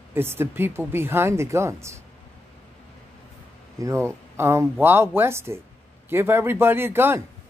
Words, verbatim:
It's the people behind the guns. You know, um, Wild West it. Give everybody a gun.